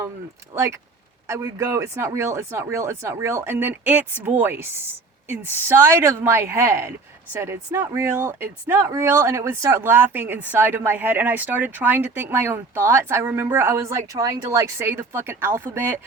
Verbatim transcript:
Um, like, I would go, it's not real, it's not real, it's not real, and then its voice inside of my head said, it's not real, it's not real, and it would start laughing inside of my head, and I started trying to think my own thoughts. I remember I was, like, trying to, like, say the fucking alphabet